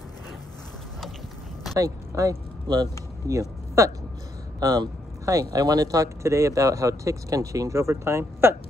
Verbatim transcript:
Hi, I love you. But, um, hi, I want to talk today about how ticks can change over time. But